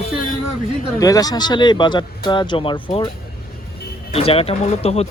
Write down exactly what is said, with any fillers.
দুই হাজার সাত সালে এই বাজারটা জমার পর এই জায়গাটা মূলত